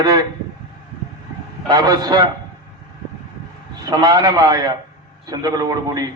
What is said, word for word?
ആവശ്യ സമാനമായ ചിന്തകളോടുകൂടി